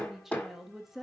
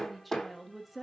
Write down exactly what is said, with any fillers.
any child would say.